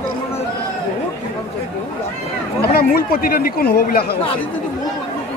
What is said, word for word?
আপোনাৰ মূল প্ৰতিদ্বন্দ্বী কোন হ'ব বুলি আশা কৰিছে?